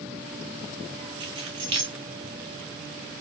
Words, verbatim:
(no speech)